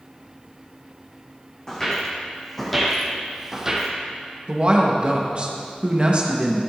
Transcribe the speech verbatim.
The wild ducks, who nested in